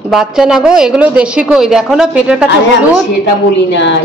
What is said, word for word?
বাচ্চা না গো, এগুলো দেশি কই, দেখো না পেটের কাছে হলুদ। সেটা বলি না,